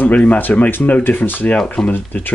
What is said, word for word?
doesn't really matter. It makes no difference to the outcome of the trip.